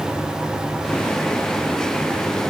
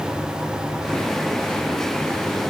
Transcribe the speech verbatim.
(no speech)